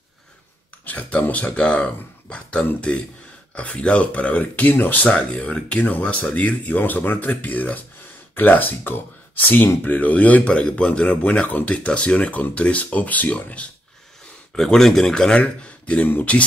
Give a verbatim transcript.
Ya estamos acá bastante afilados para ver qué nos sale, a ver qué nos va a salir, y vamos a poner tres piedras. Clásico, simple lo de hoy, para que puedan tener buenas contestaciones con tres opciones. Recuerden que en el canal tienen muchísimas